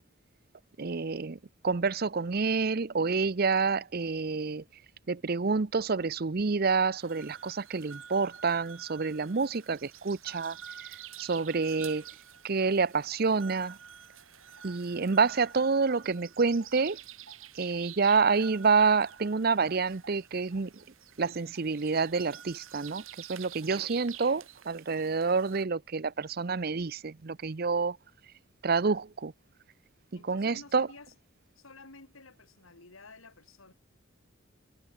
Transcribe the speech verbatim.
Eh, converso con él o ella, eh, le pregunto sobre su vida, sobre las cosas que le importan, sobre la música que escucha, sobre qué le apasiona y en base a todo lo que me cuente, eh, ya ahí va, tengo una variante que es mi- la sensibilidad del artista, ¿no? Que eso es lo que yo siento alrededor de lo que la persona me dice, lo que yo traduzco. Y con Entonces no esto serías solamente la personalidad de la persona,